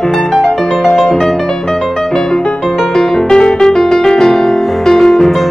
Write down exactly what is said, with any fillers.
(no speech)